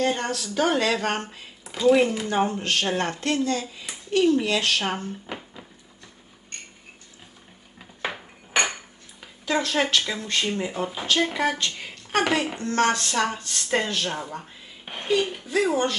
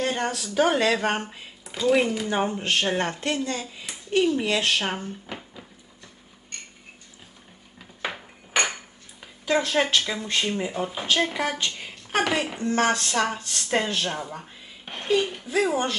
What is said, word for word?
Teraz dolewam płynną żelatynę i mieszam. Troszeczkę musimy odczekać, aby masa stężała i wyłożymy